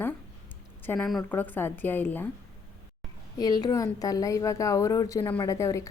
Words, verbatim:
ಚೆನ್ನಾಗಿ ನೋಡ್ಕೊಳ್ಳೋಕೆ ಸಾಧ್ಯ ಇಲ್ಲ. ಎಲ್ಲರೂ ಅಂತಲ್ಲ, ಇವಾಗ ಅವ್ರವ್ರ ಜೀವನ ಮಾಡೋದೇ ಅವ್ರಿಗೆ